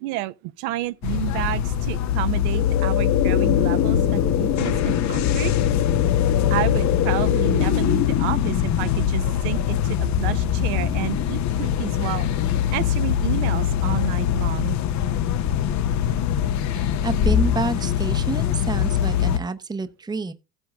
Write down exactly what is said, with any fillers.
you know, giant bags to accommodate our growing levels of beaches and concerts. I would probably never leave the office if I could just sink into a plush chair and eat cookies while answering emails all night long. A beanbag station sounds like an absolute dream.